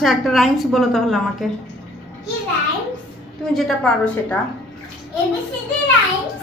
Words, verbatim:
একটা রাইমস বলো তাহলে আমাকে। কি রাইমস? তুমি যেটা পারো সেটা। ABCD rhymes.